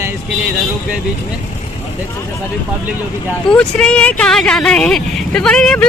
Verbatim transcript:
इसके लिए इधर रुक गए बीच में और देख सकते सभी पब्लिक जो कि जा पूछ रही है कहाँ जाना है तो बोले ये